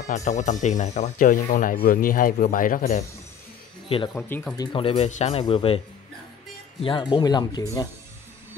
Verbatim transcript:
à, trong cái tầm tiền này các bác chơi những con này vừa nghi hay vừa bẫy rất là đẹp. Kia là con chín không chín không D B sáng nay vừa về, giá là bốn mươi lăm triệu nha.